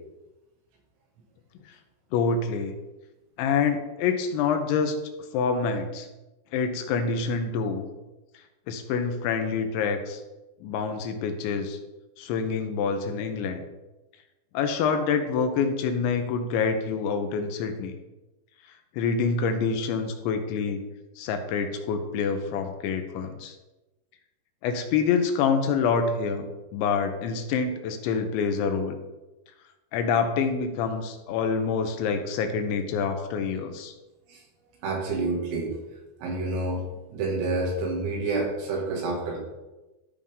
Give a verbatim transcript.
Totally. And it's not just formats, it's condition too. Spin friendly tracks, bouncy pitches, swinging balls in England. A shot that worked in Chennai could get you out in Sydney. Reading conditions quickly separates good player from great ones. Experience counts a lot here, but instinct still plays a role. Adapting becomes almost like second nature after years. Absolutely. And you know, then there's the media circus after.